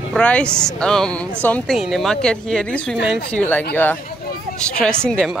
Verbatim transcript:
price um something in the market here, these women feel like you are stressing them